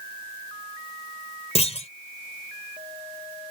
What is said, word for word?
(no speech)